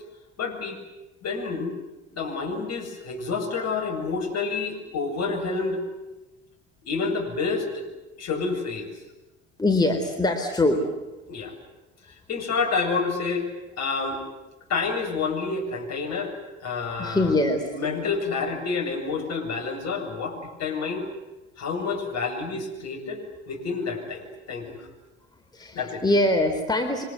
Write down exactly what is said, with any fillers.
But pe- when the mind is exhausted or emotionally overwhelmed, even the best schedule fails. Yes, that's true. Yeah. In short, I want to say um, time is only a container. Uh, Yes. Mental clarity and emotional balance are what determine how much value is created within that time. Thank you. That's it. Yes. Thank you so